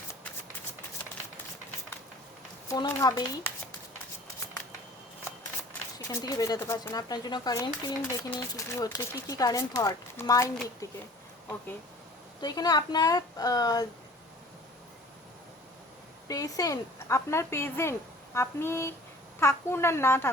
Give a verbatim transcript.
কোনোভাবেই সেখান থেকে বেরোতে পারছে না। আপনার জন্য কারেন্ট ফিলিং দেখে নিয়ে কী কী হচ্ছে, কী কী কারেন্ট থট মাইন্ড দিক থেকে। ওকে, তো এখানে আপনার প্রেজেন্ট, আপনার প্রেজেন্ট আপনি থাকুন আর না থাকুন